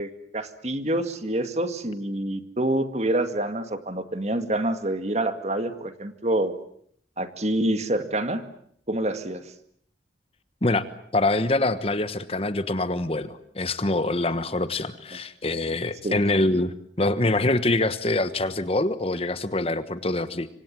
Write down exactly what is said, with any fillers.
castillos y eso, si tú tuvieras ganas o cuando tenías ganas de ir a la playa, por ejemplo, aquí cercana, ¿cómo le hacías? Bueno, para ir a la playa cercana yo tomaba un vuelo. Es como la mejor opción. Eh, en Sí. el, no, me imagino que tú llegaste al Charles de Gaulle o llegaste por el aeropuerto de Orly.